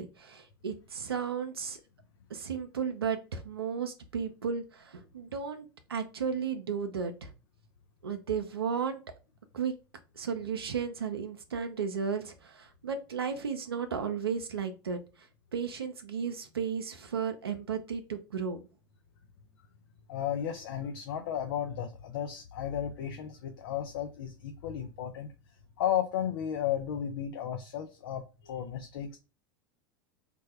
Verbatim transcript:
It sounds simple, but most people don't actually do that. Uh, They want quick solutions or instant results, but life is not always like that. Patience gives space for empathy to grow. Uh, yes, and it's not about the others either. Patience with ourselves is equally important. How often we uh, do we beat ourselves up for mistakes